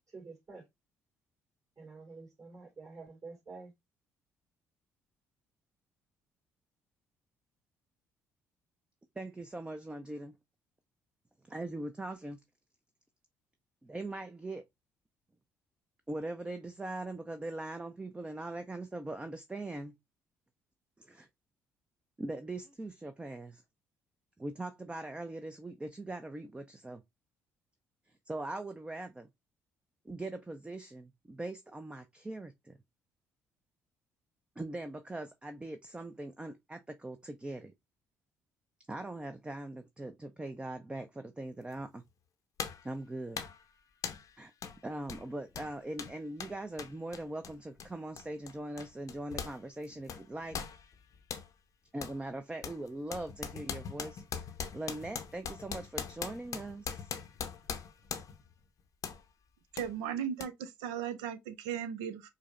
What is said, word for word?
to his presence. And I release my mic. Y'all have a best day. Thank you so much, Longita. As you were talking, they might get whatever they deciding because they lied on people and all that kind of stuff, but understand that this too shall pass. We talked about it earlier this week that you got to reap what you sow. So I would rather get a position based on my character than because I did something unethical to get it. I don't have the time to, to, to pay God back for the things that I, uh-uh, I'm good. Um, but, uh, and, and you guys are more than welcome to come on stage and join us and join the conversation if you'd like. As a matter of fact, we would love to hear your voice. Lynette, thank you so much for joining us. Good morning, Doctor Stella, Doctor Kim, beautiful